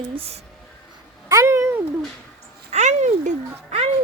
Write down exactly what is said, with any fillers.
and and and